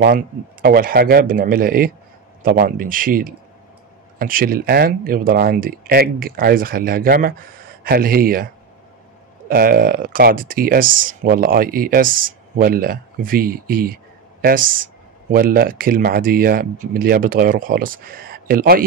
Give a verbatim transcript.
طبعا اول حاجة بنعملها ايه؟ طبعا بنشيل هنشيل الان، يفضل عندي egg عايز اخليها جمع. هل هي آه قاعدة اي اس ولا اي اي اس ولا في اي اس ولا كلمة عادية اللي هي بتغيره خالص؟ الاي